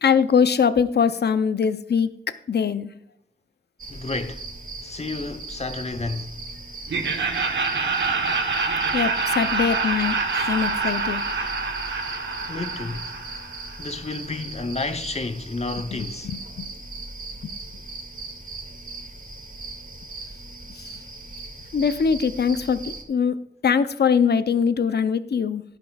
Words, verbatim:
I will go shopping for some this week then. Great. See you Saturday then. Yep, Saturday at nine. I'm excited. Me too. This will be a nice change in our routines. Definitely. Thanks for mm, thanks for inviting me to run with you.